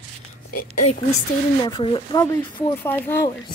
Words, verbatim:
It, like we stayed in there for probably four or five hours.